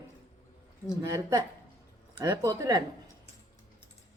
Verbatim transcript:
നേരത്തെ അത് പോത്തില്ലായിരുന്നു.